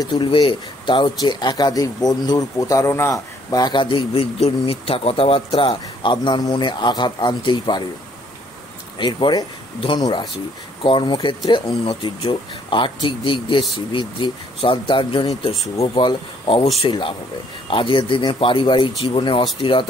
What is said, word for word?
তুলবে, তা হচ্ছে একাধিক বন্ধুর প্রতারণা বা একাধিক বৃদ্ধর মিথ্যা কথাবার্তা আপনার মনে আঘাত আনতেই পারে। এরপরে ধনুরাশি, কর্মক্ষেত্রে উন্নতির যোগ, আর্থিক দিক দিয়ে শ্রীবৃদ্ধি, সন্তানজনিত শুভফল, অবশ্যই লাভ হবে। আজকের দিনে পারিবারিক জীবনে অস্থিরতা